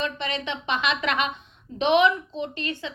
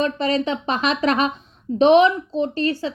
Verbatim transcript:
शेवटपर्यंत पाहत राहा. दोन कोटी